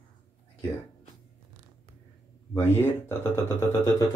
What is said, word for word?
Aqui, ó. Banheiro, tá, tá, tá, tá, tá, tá, tá,